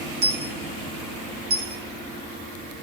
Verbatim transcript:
(no speech)